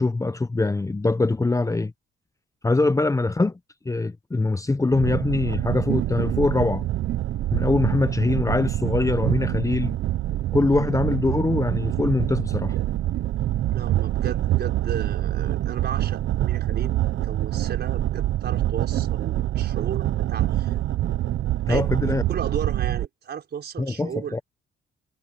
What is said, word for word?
شوف بقى، تشوف يعني الضجه دي كلها على ايه. عايز اقول لك بقى لما دخلت، آه، الممثلين كلهم يا ابني حاجه فوق فوق الروعه. من اول محمد شاهين والعيل الصغير وامينه خليل، كل واحد عامل دوره يعني فوق الممتاز بصراحه. لا والله بجد بجد، آه، انا بعشق أمينة خليل كممثلة، بجد بتعرف توصل الشعور بتاع اه أي بجد، في لا كل ادوارها، يعني بتعرف توصل لا، تحفه الشعور بصراحه.